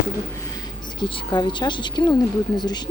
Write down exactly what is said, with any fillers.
Ось такі цікаві чашечки, ну вони будуть незручні.